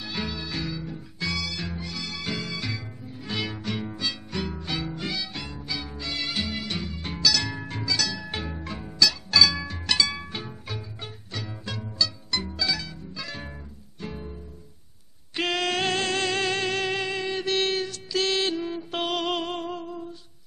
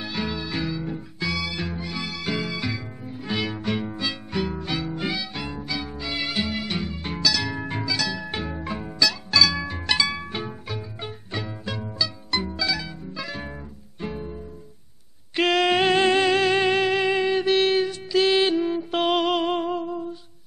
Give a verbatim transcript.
(no speech)